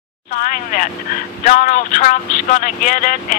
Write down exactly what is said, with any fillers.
Saying that Donald Trump's going to get it.